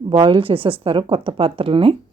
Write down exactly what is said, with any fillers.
Boil చేసేస్తారు కొత్త పాత్రలని.